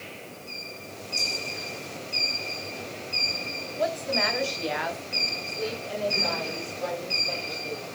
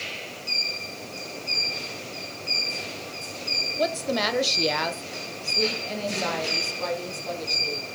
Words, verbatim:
"What's the matter?" she asked. "Sleep and anxiety," Spidey sluggishly